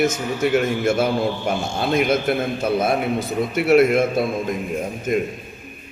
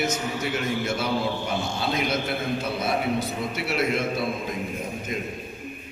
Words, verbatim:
ಸ್ಮೃತಿಗಳು ಹಿಂಗದಾವ ನೋಡಪ್ಪ, ನಾನು ಹೇಳ್ತೇನೆ ಅಂತಲ್ಲ, ನಿಮ್ಮ ಶ್ರುತಿಗಳು ಹೇಳ್ತಾವ ನೋಡಿ ಹಿಂಗೆ ಅಂತೇಳಿ